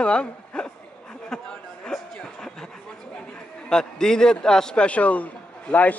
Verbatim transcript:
Ma'am? No, no, that's a joke. Uh, do you need a special license?